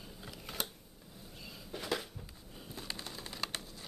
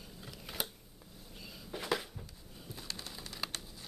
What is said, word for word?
(no speech)